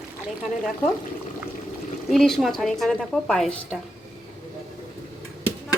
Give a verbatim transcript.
আর এখানে দেখো ইলিশ মাছ, আর এখানে দেখো পায়েসটা।